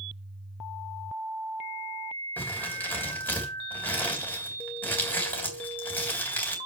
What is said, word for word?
(no speech)